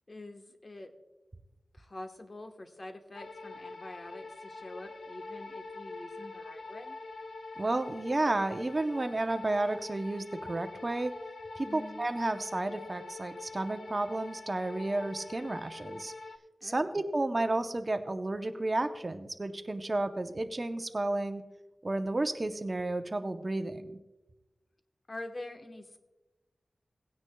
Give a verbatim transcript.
Is it possible for side effects from antibiotics to show up even if you use them the right way? Well, yeah, even when antibiotics are used the correct way, people Hmm. can have side effects like stomach problems, diarrhea, or skin rashes. Some Oh, people might also get allergic reactions, which can show up as itching, swelling, or in the worst case scenario, trouble breathing. are there any